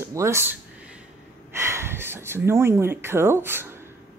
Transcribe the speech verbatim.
Worse, so it's annoying when it curls.